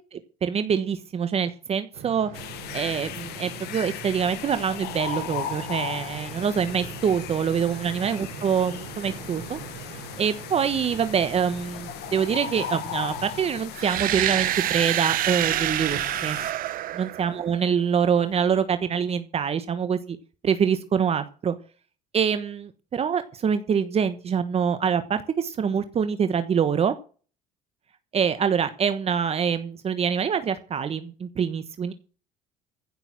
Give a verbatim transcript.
E per me è bellissimo, cioè nel senso, ehm, è proprio esteticamente parlando è bello proprio, cioè non lo so, è maestoso, lo vedo come un animale molto molto maestoso. E poi vabbè, uhm, devo dire che, uhm, a parte che non siamo teoricamente preda, uhm, delle orse, non siamo nel loro nella loro catena alimentare, diciamo così, preferiscono altro. Ehm, però sono intelligenti, c'hanno allora a parte che sono molto unite tra di loro e allora è una ehm, sono degli animali matriarcali in primis, quindi